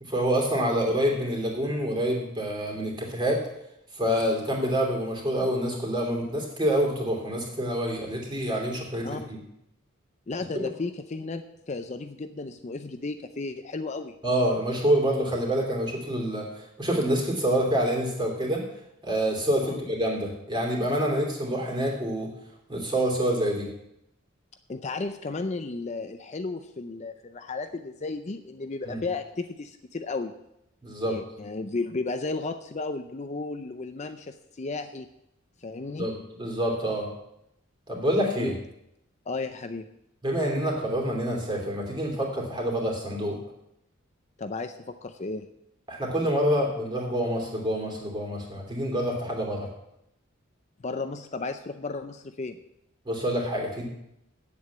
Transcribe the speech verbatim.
فهو اصلا على قريب من اللاجون وقريب آه، من الكافيهات. فالكامب ده بيبقى مشهور قوي، الناس كلها ناس كتير قوي بتروح، وناس كتير قوي قالت لي عليه وشكرت لي اه، فيه. لا ده ده في كافيه هناك ظريف جدا اسمه افري داي كافيه، حلو قوي. اه مشهور برضه، خلي بالك انا بشوف له ال... بشوف الناس بتصور فيه على انستا وكده. آه الصور فيه اه، بتبقى جامده يعني، بامانه انا نفسي نروح هناك و... ونتصور صور زي دي. انت عارف كمان ال- الحلو في ال- في الرحلات اللي زي دي ان بيبقى فيها مم. اكتيفيتيز كتير قوي. بالظبط. يعني بي- بيبقى زي الغطس بقى والبلو هول والممشى السياحي، فاهمني؟ بالظبط بالظبط اه. طب بقول لك ايه، اه يا حبيبي. بما اننا قررنا اننا نسافر، ما تيجي نفكر في حاجه بره الصندوق؟ طب عايز تفكر في ايه؟ احنا كل مره بنروح جوه مصر جوه مصر جوه مصر، ما تيجي نجرب في حاجه بره؟ بره مصر؟ طب عايز تروح بره مصر فين؟ بص اقول لك حاجه، تيجي